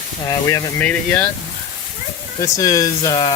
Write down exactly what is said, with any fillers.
Uh, we haven't made it yet. This is uh,